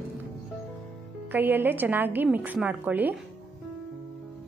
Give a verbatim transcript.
ಕೈಯಲ್ಲೇ ಚೆನ್ನಾಗಿ ಮಿಕ್ಸ್ ಮಾಡ್ಕೊಳ್ಳಿ.